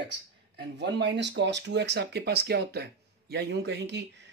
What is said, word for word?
x and one minus cos two x आपके पास क्या होता है, या यूं कहें कि